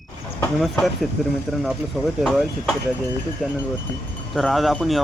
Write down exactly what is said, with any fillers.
नमस्कार शेतकरी मित्रांनो, आपलं स्वागत आहे रॉयल शेतकरी राजा यूट्यूब चॅनलवरती. तर आज आपण